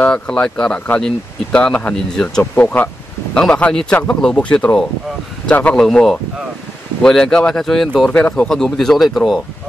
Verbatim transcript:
kalai kara khalin itana hanin zir chopoka nang ba khani chak vak lo bok se tro chak vak lo mo welen ka ba kha choin dor fe ra tho khan du mi zo dei tro